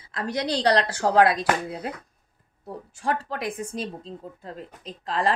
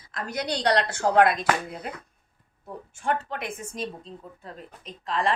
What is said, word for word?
আমি জানি এই কালারটা সবার আগে চলে যাবে, তো ঝটপট এসএস নিয়ে বুকিং করতে হবে। এই কালার